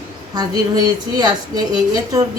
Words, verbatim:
হাজির হয়েছি আজকে এই এঁচড়